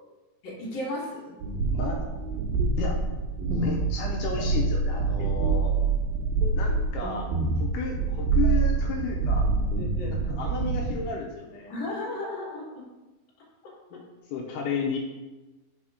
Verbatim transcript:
え、いけます？ま、いや、めちゃめちゃ美味しいんですよね。あのー、なんか、コク、コクというか、うんうん。なんか甘みが広がるんですよね。そう、カレーに。